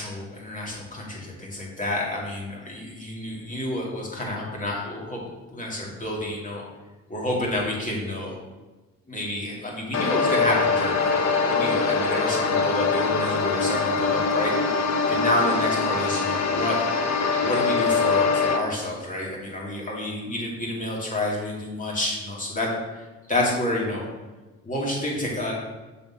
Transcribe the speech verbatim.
international international countries and things like that. I mean, you you knew, you knew what was kind of happening. Out. We're, hope, we're gonna start building. You know, we're hoping that we can, you know, maybe. I mean, we know what's gonna happen. We knew, I mean, there was something build up. They were really starting to build up, right? And now the next part is, you know, what what do we do for, for ourselves, right? I mean, are we are we eating eating meal tries? We didn't do much, you know. So that that's where, you know, what would you think? Take uh,